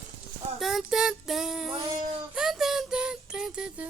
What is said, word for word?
Dun, dun, dun. Dun, dun, dun, dun, dun, dun.